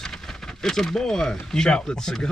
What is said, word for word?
It's a boy. You chocolate cigar.